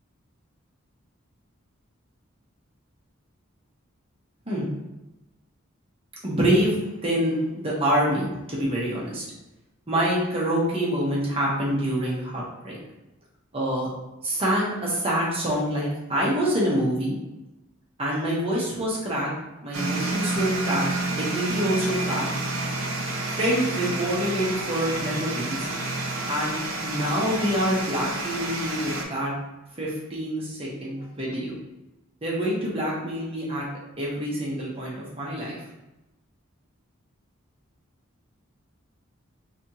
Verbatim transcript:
Brave than the army, to be very honest. My karaoke moment happened during heartbreak. Uh, Sang a sad song like I was in a movie, and my voice was cracked, my emotions were cracked, dignity also cracked. Friends recording it for memories, and now they are blackmailing me with that fifteen second video. They're going to blackmail me at every single point of my life.